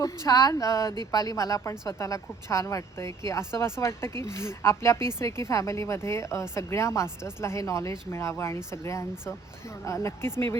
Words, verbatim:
खूप छान दीपाली, मला पण स्वतःला खूप छान वाटतंय की असं असं वाटतं की आपल्या पीस रेकी फॅमिलीमध्ये सगळ्या मास्टर्सला हे नॉलेज मिळावं आणि सगळ्यांचं नक्कीच मी